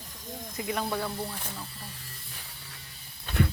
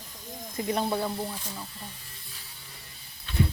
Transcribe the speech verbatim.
Sige lang bagang bunga sa okra.